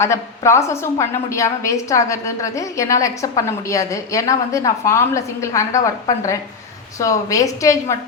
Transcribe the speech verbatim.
அதை ப்ராசஸும் பண்ண முடியாமல் வேஸ்ட் ஆகிறதுன்றது என்னால் அக்செப்ட் பண்ண முடியாது. ஏன்னா வந்து நான் ஃபார்மில் சிங்கிள் ஹேண்டடாக ஒர்க் பண்ணுறேன். ஸோ வேஸ்டேஜ் மட்டும்